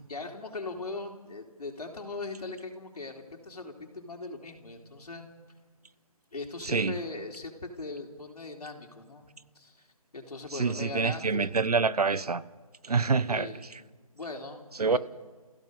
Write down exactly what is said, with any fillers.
ya es como que los juegos, de, de tantos juegos digitales que hay, como que de repente se repite más de lo mismo, y entonces esto siempre, sí. siempre te pone dinámico, ¿no? Entonces, bueno, sí, sí, tienes que meterle a la cabeza. Y, bueno, Soy bueno.